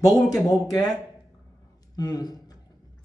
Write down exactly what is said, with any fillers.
먹어볼게 먹어볼게 음.